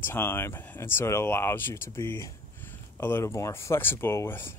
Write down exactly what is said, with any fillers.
time. And so it allows you to be a little more flexible with